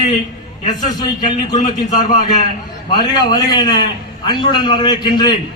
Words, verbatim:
S S we கல்வி குழுமத்தின் சார்பாக வருக வருக என அன்புடன் வரவேற்கின்றேன்.